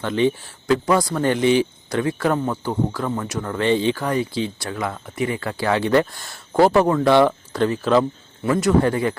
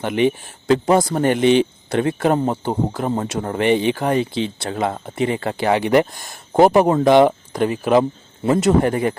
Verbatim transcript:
ಬಾಸ್ನಲ್ಲಿ big boss ಮನೆಯಲ್ಲಿ ತ್ರಿವಿಕ್ರಮ್ ಮತ್ತು ಉಗ್ರಂ ಮಂಜು ನಡುವೆ ಏಕಾಏಕಿ ಜಗಳ ಅತಿರೇಕಕ್ಕೆ ಆಗಿದೆ. ಕೋಪಗೊಂಡ ತ್ರಿವಿಕ್ರಮ್ ಮಂಜು ಎದೆಗೆ